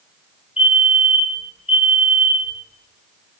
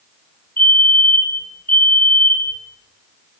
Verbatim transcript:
(no speech)